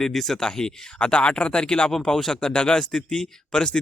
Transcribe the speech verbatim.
ते दिसत आहे. आता अठरा तारखेला आपण पाहू शकता ढगाळ स्थिती परिस्थिती